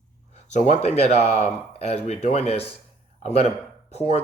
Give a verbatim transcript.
So one thing that um, as we're doing this, I'm going to pour